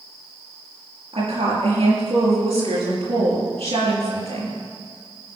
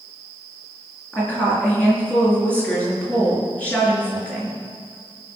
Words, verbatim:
I caught a handful of whiskers and pulled, shouting something.